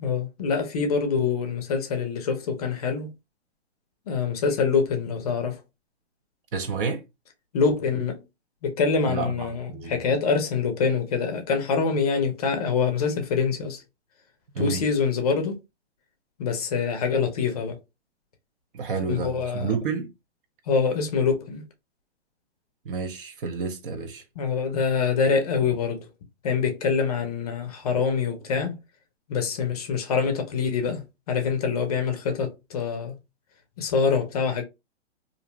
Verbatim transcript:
اه لا، في برضو المسلسل اللي شفته كان حلو. آه مسلسل لوبين لو تعرفه. اسمه ايه؟ لوبين بيتكلم لا عن ما آه، حكايات أرسن لوبين وكده، كان حرامي يعني بتاع، هو مسلسل فرنسي أصلا. تو مم. سيزونز برضو. بس آه، حاجة لطيفة بقى. ده حلو، اللي ده هو اسمه لوبين. اه اسمه لوبين. ماشي في الليست يا باشا. اه ده ده رايق قوي برضو. كان بيتكلم عن حرامي وبتاع، بس مش مش حرامي تقليدي بقى، عارف انت اللي هو بيعمل خطط آه، إثارة وبتاع وحاجات